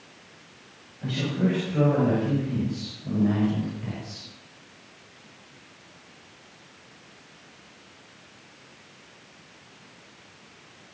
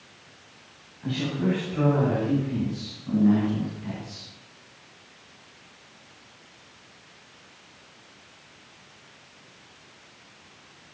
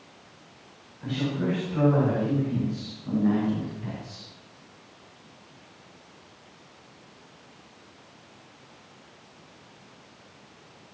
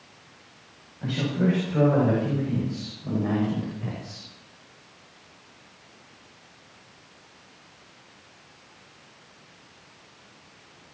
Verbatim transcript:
I shall first throw out a few hints on managing pets.